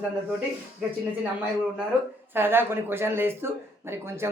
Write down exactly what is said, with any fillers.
అందరితోటి ఇక చిన్న చిన్న అమ్మాయి కూడా ఉన్నారు. సరదా కొన్ని క్వశ్చన్లు వేస్తూ మరి కొంచెం